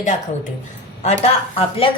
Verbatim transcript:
दाखवते. आता आपल्या